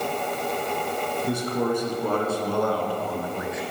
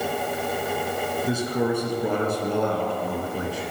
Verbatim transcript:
This chorus has brought us well out on the beach.